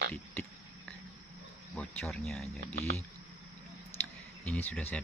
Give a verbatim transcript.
titik bocornya. Jadi ini sudah saya